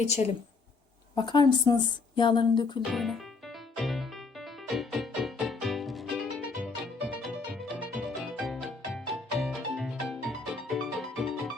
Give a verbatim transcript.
Geçelim. Bakar mısınız yağların döküldüğüne?